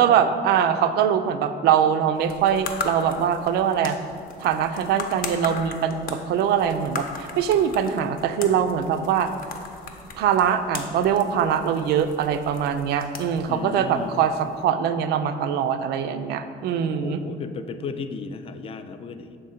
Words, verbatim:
ก็แบบอ่าเขาก็รู้เหมือนแบบเราเราไม่ค่อยเราแบบว่าเขาเรียกว่าอะไรฐานะทางด้านการเงินเรามีปัญแบบเขาเรียกว่าอะไรเหมือนแบบไม่ใช่มีปัญหาแต่คือเราเหมือนแบบว่าภาระอ่ะเราเรียกว่าภาระเราเยอะอะไรประมาณเนี้ยอืมเขาก็จะแบบคอยซัพพอร์ตเรื่องนี้เรามาตลอดอะไรอย่างเงี้ยอืมเป็นเป็นเป็นเพื่อนที่ดีนะหายากนะเพื่อนนี้